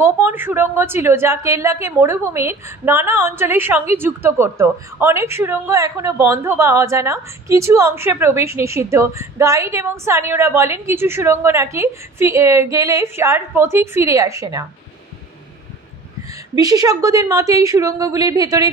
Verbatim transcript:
গোপন সুড়ঙ্গ ছিল যা কেল্লাকে মরুভূমির নানা অঞ্চলের সঙ্গে যুক্ত করত। অনেক সুড়ঙ্গ এখনো বন্ধ বা অজানা, কিছু অংশে প্রবেশ নিষিদ্ধ। গাইড এবং স্থানীয়রা বলেন কিছু সুড়ঙ্গ নাকি গেলে আর পথিক ফিরে আসে না। বিশেষজ্ঞদের মতে এই সুড়ঙ্গগুলির ভেতরে